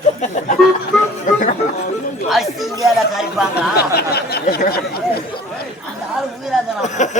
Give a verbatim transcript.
இந்தியால கறிப்பாங்க அந்த ஆள் உயிராதான்